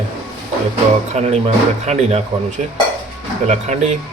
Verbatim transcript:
એક ખાંડણીમાં આપણે ખાંડી નાખવાનું છે. પહેલાં ખાંડી